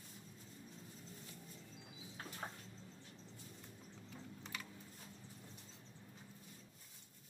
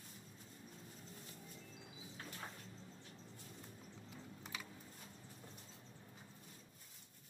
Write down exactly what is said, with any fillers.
(no speech)